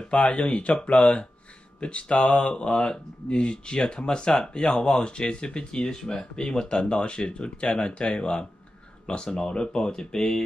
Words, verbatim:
把用于做了，不知道啊，你只有ธรรมศาสตร์ไม่ใช่เขาว่าเจสไปจีใช่ไหมไปมาตันต่อเสียจุดใจน่าใจว่าลักษณะแล้วพอจะไป